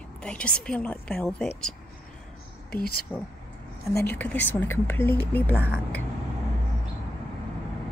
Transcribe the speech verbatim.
They just feel like velvet. Beautiful. And then look at this one, a completely black.